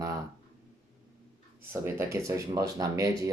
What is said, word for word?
sobie takie coś można mieć i